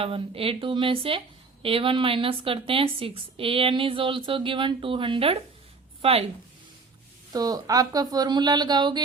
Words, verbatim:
ए to में से ए one minus करते हैं six, A N is also given two hundred five. तो आपका फॉर्मूला लगाओगे